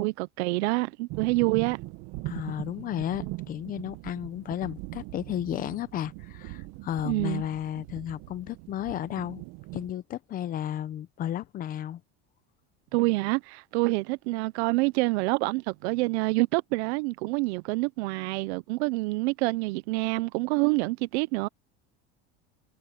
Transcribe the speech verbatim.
Vui cực kỳ đó, tôi thấy vui á. Ờ, đúng rồi đó, kiểu như nấu ăn cũng phải là một cách để thư giãn á bà. Ờ, mà Ừ. bà thường học công thức mới ở đâu? Trên YouTube hay là blog nào? Tôi hả? Tôi thì thích ờ, coi mấy trên vlog ẩm thực ở trên ờ, YouTube rồi đó, cũng có nhiều kênh nước ngoài rồi cũng có mấy kênh như Việt Nam cũng có hướng dẫn chi tiết nữa.